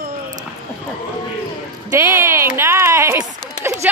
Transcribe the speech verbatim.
Dang, nice. Good job.